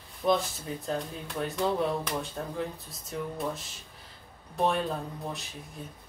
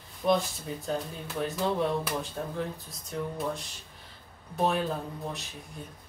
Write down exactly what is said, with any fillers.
washed bitter leaf, but it's not well washed. I'm going to still wash, boil and wash again.